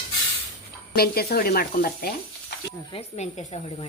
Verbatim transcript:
ಮೆಂತ್ಯ ಸಹ ಹುಡಿ ಮಾಡ್ಕೊಂಬರ್ತೆ ಫ್ರೆಂಡ್ಸ್. ಮೆಂತ್ಯ ಸಹ ಹುಡಿ ಮಾಡಿ